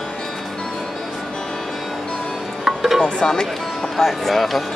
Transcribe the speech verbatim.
Balsamic by itself. Uh-huh.